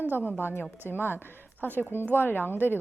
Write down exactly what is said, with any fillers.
점은 많이 없지만 사실 공부할 양들이